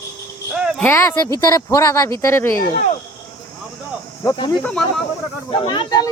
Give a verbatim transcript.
হ্যাঁ, সে ভিতরে ফোড়া তার ভিতরে রয়ে যায়।